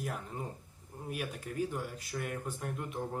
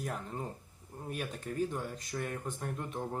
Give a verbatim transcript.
Я не, ну, є таке відео, якщо я його знайду, то